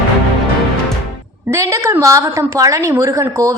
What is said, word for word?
திண்டுக்கல் மாவட்டம் பழனி முருகன் கோவில்